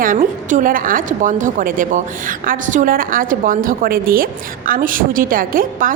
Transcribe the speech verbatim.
আমি চুলার আঁচ বন্ধ করে দেব। আর চুলার আঁচ বন্ধ করে দিয়ে আমি সুজিটাকে পাঁচ